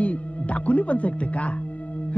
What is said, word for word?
दाखवून पण शकते का?